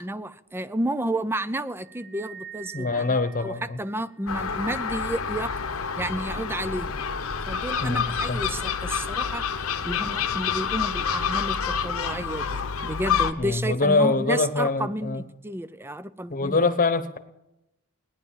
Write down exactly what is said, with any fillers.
معنوي، آه، ما هو معنوي أكيد بياخدوا كسب معنوي معنوي أو طبعا. حتى ما ما- مادي ي- ي- يعني يعود عليهم. فدول أنا مم. بحيي الص- الصراحة اللي هم اللي بيقوموا بالأعمال التطوعية دي بجد، ودي مم. شايفة ودول إنهم ودول ناس أرقى فعلا مني آه. كتير، أرقى مننا ودول كتير. فعلا